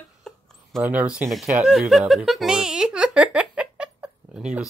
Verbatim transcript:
But I've never seen a cat do that before. Me either. And he was